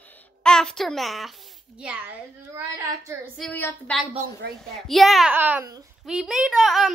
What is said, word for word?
Aftermath. Yeah, this is right after. See, we got the bag of bones right there. Yeah, um, we made a um.